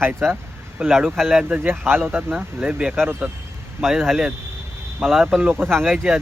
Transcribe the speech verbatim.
खायचा, पण लाडू खाल्ल्यानंतर जे हाल होतात ना लय बेकार होतात. माझे झाले आहेत. मला पण लोक सांगायचे